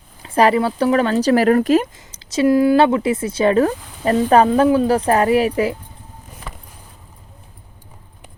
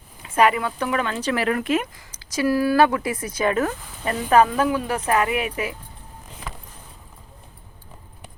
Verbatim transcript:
శారీ మొత్తం కూడా మంచి మెరూన్కి చిన్న బుట్టీస్ ఇచ్చాడు. ఎంత అందంగా ఉందో శారీ అయితే.